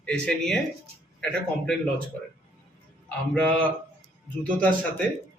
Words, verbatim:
এসে নিয়ে একটা কমপ্লেন লজ করেন। আমরা দ্রুততার সাথে